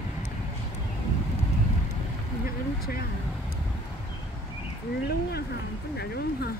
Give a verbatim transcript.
이게 이렇게 루아상 좀 얇은